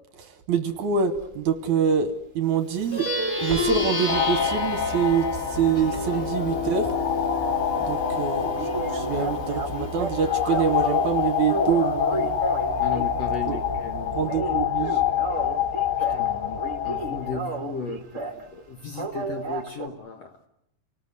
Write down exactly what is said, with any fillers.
Mais du coup, ouais, donc euh, ils m'ont dit, le seul rendez-vous possible, c'est c'est samedi huit heures. Donc euh, je, je vais à huit heures du matin. Déjà, tu connais, moi j'aime pas me réveiller tôt. Ah non, mais pareil, mec. Rendez-vous oblige. Putain, un rendez-vous euh, pour visiter ta voiture.